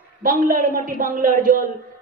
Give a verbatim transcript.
বাংলার মাটি বাংলার জল